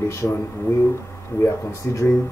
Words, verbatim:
we we are considering